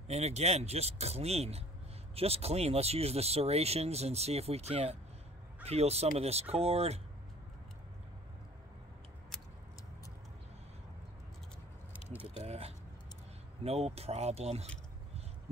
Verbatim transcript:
And again, just clean. Just clean. Let's use the serrations and see if we can't peel some of this cord. Look at that. No problem.